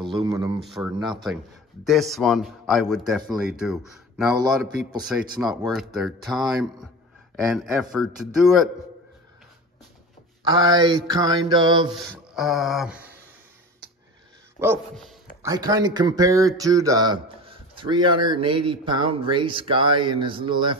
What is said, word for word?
aluminum for nothing. This one I would definitely do. Now, a lot of people say it's not worth their time and effort to do it. I kind of, uh, well, I kind of compare it to the three hundred eighty pound race guy in his little F